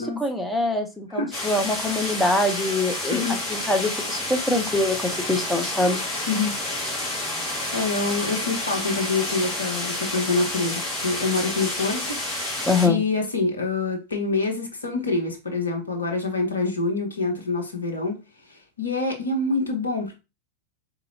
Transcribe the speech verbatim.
se conhecem, então, tipo, é uma comunidade. Aqui em casa eu fico super tranquila com essa questão, sabe? Uhum. Eu, eu sinto falta da minha filha dessa coisa natureza. Eu moro aqui em Santos. Uhum. E, assim, uh, tem meses que são incríveis. Por exemplo, agora já vai entrar junho, que entra o nosso verão. E é, e é muito bom.